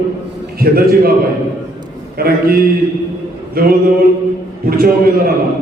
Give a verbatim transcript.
खेदाची बाब आहे, कारण की जवळजवळ पुढच्या उमेदवाराला